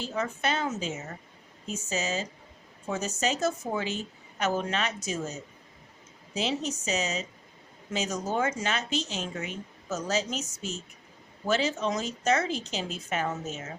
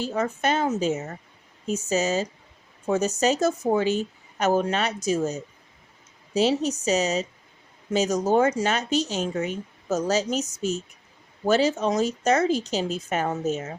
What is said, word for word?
are found there. He said, "For the sake of forty, I will not do it." Then he said, "May the Lord not be angry, but let me speak. What if only thirty can be found there?"